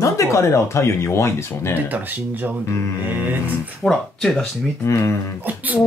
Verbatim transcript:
なんで彼らは太陽に弱いんでしょうね。出たら死んじゃうんだよね。ほら、チェ出してみて。